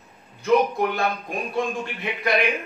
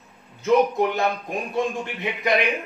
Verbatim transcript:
যোগ করলাম কোন কোন দুটি ভেক্টরের